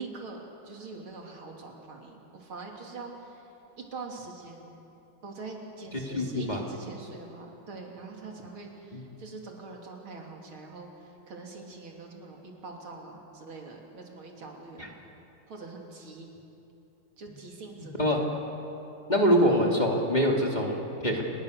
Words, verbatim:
立刻就是有那种好转反应，我反而就是要一段时间，我在坚持十一点之前睡的话，对，然后他才会就是整个人状态也好起来，然后可能心情也没有这么容易暴躁啊之类的，没有这么容易焦虑啊，或者很急，就急性子。那么，那么如果我说没有这种 OK，